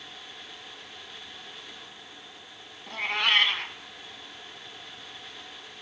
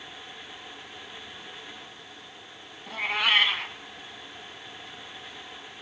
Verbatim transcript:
(no speech)